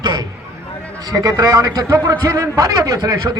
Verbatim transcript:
সেক্ষেত্রে অনেকটা টুকরো ছিলেন, বানিয়ে দিয়েছিলেন।